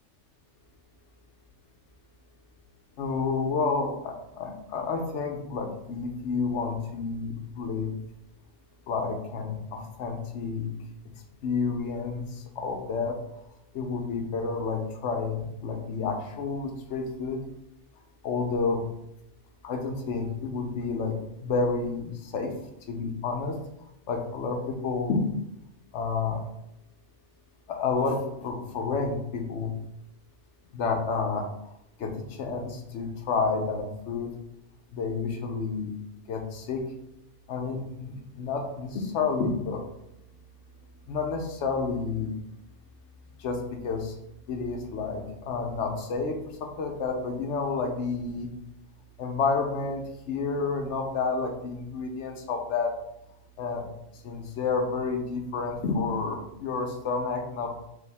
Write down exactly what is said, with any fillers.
Oh, well, I, I, I think like if you want to live like an authentic experience of that, it would be better like trying like the actual street food. Although I don't think it would be like very safe to be honest. Like a lot of people, uh, a lot of foreign people that uh, get the chance to try that food, they usually get sick. I mean, not necessarily, but not necessarily just because it is like uh, not safe or something like that. But you know, like the environment here and all that, like the ingredients of that, uh, since they are very different for your stomach, not